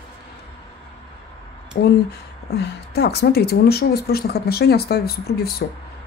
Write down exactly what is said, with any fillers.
Он... Так, смотрите, он ушел из прошлых отношений, оставив супруге все.